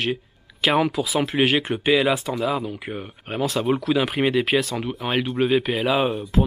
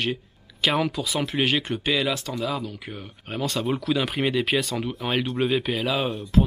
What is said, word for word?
quarante pour cent plus léger que le P L A standard, donc euh, vraiment ça vaut le coup d'imprimer des pièces en, en L W P L A euh, pour